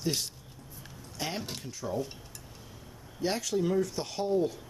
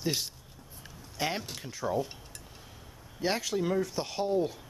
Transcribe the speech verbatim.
this amp control, you actually move the whole